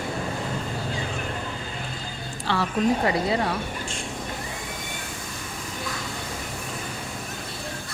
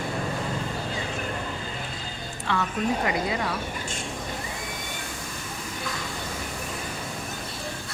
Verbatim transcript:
ఆకుల్ని కడిగారా?